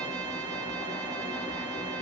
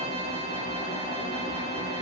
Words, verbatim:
(no speech)